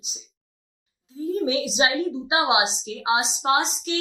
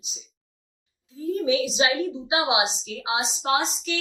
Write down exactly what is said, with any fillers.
से दिल्ली में इजरायली दूतावास के आसपास के